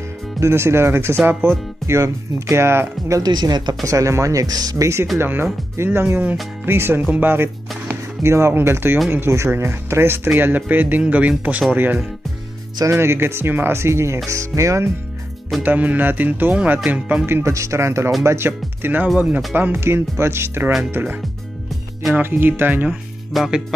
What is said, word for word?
doon na sila nagsasapot. Yun, kaya ganito yung sinetap ko sa Alemaniacs. Basic lang, no? Yun lang yung reason kung bakit ginawa kong ganito yung enclosure niya. Terrestrial na pwedeng gawing posorial. Sana nagigets nyo mga Cgnex. Ngayon, punta muna natin tong ating pumpkin patch tarantula. Kung ba't siya tinawag na pumpkin patch tarantula. Yung nakikita nyo, bakit